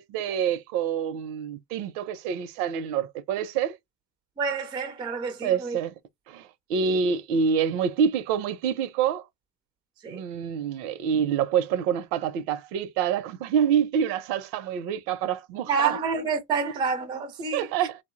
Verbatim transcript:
de con tinto que se guisa en el norte, ¿puede ser? Puede ser, claro que sí, Puede muy ser. Y y es muy típico, muy típico, sí. mm, y lo puedes poner con unas patatitas fritas de acompañamiento y una salsa muy rica para Ya mojar. me me está entrando, sí.